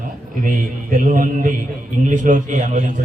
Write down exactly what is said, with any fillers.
ఇది తెలుగు నుండి ఇంగ్లీష్లోకి అనువదించిన